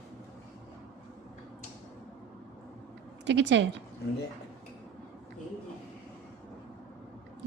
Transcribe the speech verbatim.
Take a chair.